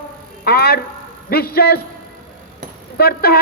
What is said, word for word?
আর বিশ্বাস করতে